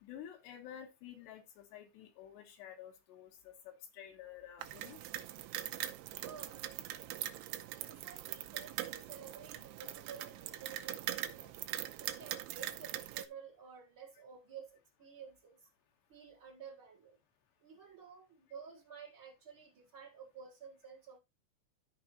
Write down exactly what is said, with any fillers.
Do you ever feel like society overshadows those uh, subtler uh, rules? Yes, society often celebrates milestones that can make exceptional or less obvious experiences feel undervalued, even though those might actually define a person's sense of